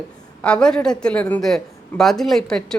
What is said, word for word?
அவரிடத்திலிருந்து பதிலை பெற்று